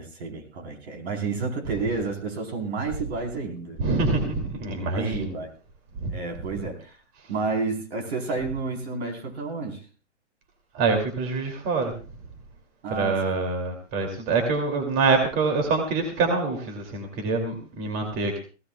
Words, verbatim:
sei bem como é que é. Imagina, em Santa Teresa as pessoas são mais iguais ainda. Bem iguais. É, pois é. Mas você saiu no ensino médio e foi pra onde? Ah, eu fui pra Juiz de Fora. Ah, pra, pra estudar. É que eu, eu, na época eu só não queria ficar na U F E S, assim, não queria me manter aqui